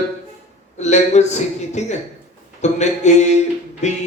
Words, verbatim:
language सीखी, ठीक है, तुमने ए बी